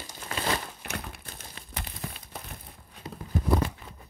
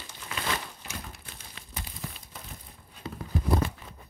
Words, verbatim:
(no speech)